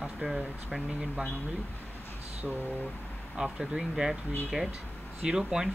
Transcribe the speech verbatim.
after expanding it binomially. So after doing that we will get zero point